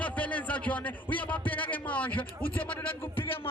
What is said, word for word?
feelings a journey. We have a pega que mange. O tema do dan go pega